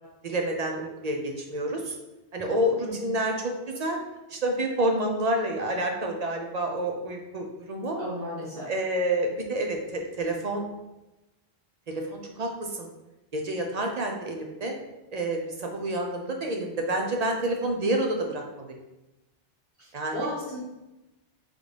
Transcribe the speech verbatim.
dilemeden uykuya geçmiyoruz. Hani, o rutinler çok güzel. İşte, hafif hormonlarla alakalı galiba o uyku durumu. A, maalesef. Eee, bir de evet, te telefon telefon çok haklısın. Gece yatarken de elimde, eee, sabah uyandığımda da elimde. Bence ben telefonu diğer odada bırakmalıyım. O Yani aslın